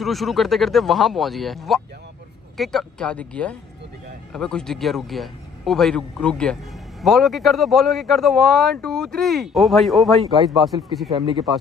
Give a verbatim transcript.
शुरू शुरू करते करते वहाँ पहुँच गया है। क्या दिख गया है? अबे कुछ दिख गया, रुक गया है। ओ भाई रुक रुक गया। बॉल में किक कर दो, बॉल में किक कर दो। One two three. ओ भाई ओ भाई गाइस, बासिल किसी फैमिली के पास